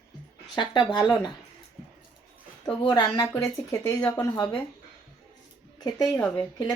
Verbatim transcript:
শাকটা ভালো না, তবুও রান্না করেছি, খেতেই যখন হবে খেতেই হবে, ফেলে